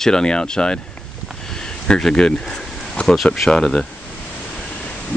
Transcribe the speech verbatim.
shit on the outside. Here's a good close-up shot of the